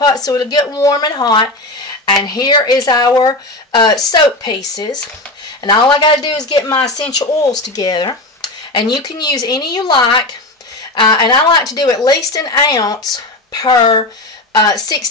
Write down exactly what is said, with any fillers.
hot, so it'll get warm and hot. And here is our uh, soap pieces. And all I got to do is get my essential oils together. And you can use any you like. Uh, and I like to do at least an ounce per uh, sixty